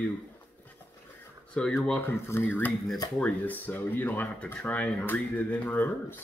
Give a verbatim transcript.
you. So you're welcome for me reading it for you, so you don't have to try and read it in reverse.